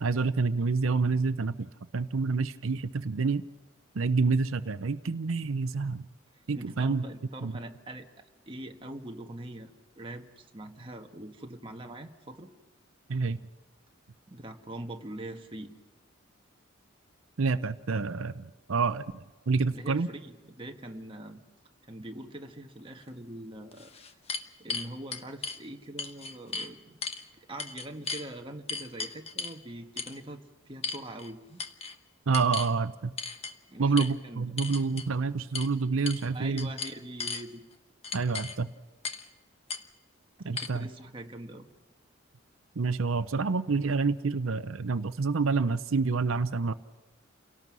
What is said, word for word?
عايز اقول لك انا الجوائز دي اول ما نزلت انا كنت حرفيا طول ما انا ماشي في اي حته في الدنيا الاقي الجميزه شغاله، ايه الجميزه، ايه انت فاهم. تعرف انت تعرف انا أنا- ايه اول اغنيه راب سمعتها وفضلت معلقه معايا فتره؟ ايه هي؟ بتاع مروان بابلو اللي هي فري. اللي هي بتاعت اه آه، قول لي كده اللي هي فكرني. فري اللي هي كان كان بيقول كده فيها في الاخر ال- ان هو مش عارف ايه كده، قعد يغني كده، غنى كده زي حته بيغني فيها فيها بسرعه قوي. اه اه اه عارفة. مش بابلو فاكر بكره كان. بابلو بكره مات مش هتقول له دوبلير مش عارف ايه. ايوه هي دي هي دي. ايوه عرفتها الحته دي عرفتها. الصراحه كانت جامده قوي. ماشي، هو بصراحه بابلو ليه اغاني كتير جامده، خاصه بقى لما السين بيولع مثلا